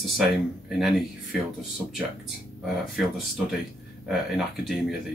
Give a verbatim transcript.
It's the same in any field of subject, uh, field of study uh, in academia these